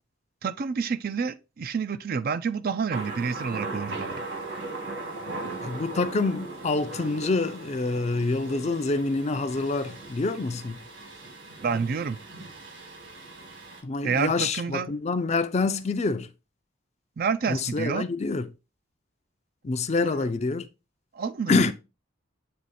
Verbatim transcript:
Takım bir şekilde işini götürüyor. Bence bu daha önemli bireysel olarak oyunculardan. Bu takım altıncı e, yıldızın zeminini hazırlar diyor musun? Ben diyorum. Ama Eğer yaş takımda bakımından Mertens gidiyor. Mertens Muslera gidiyor. gidiyor. Muslera da gidiyor. Alın da